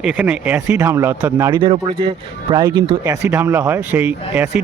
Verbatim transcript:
এখানে অ্যাসিড হামলা অর্থাৎ নারীদের ওপরে যে প্রায় কিন্তু অ্যাসিড হামলা হয়, সেই অ্যাসিড